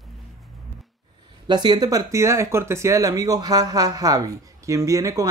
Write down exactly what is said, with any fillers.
La siguiente partida es cortesía del amigo Jaja Javi, quien viene con